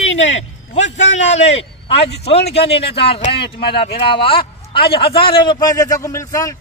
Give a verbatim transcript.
ने वसन नाले आज सोन के निधार रहे मेरा भिरावा आज हजारे रुपए दे को मिलसन